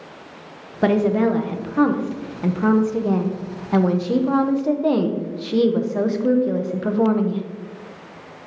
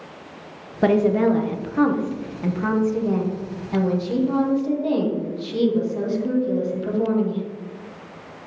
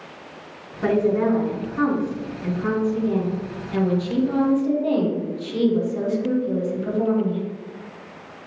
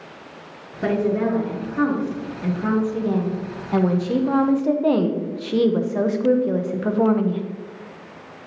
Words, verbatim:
But Isabella had promised, and promised again, and when she promised a thing, she was so scrupulous in performing it.